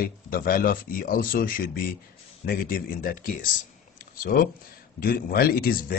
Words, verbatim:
the value of E also should be negative in that case. So during, while it is